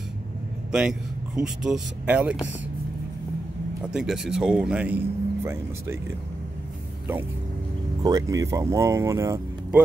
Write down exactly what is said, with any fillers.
think Custos Alex. I think that's his whole name, if I ain't mistaken. Don't correct me if I'm wrong on that.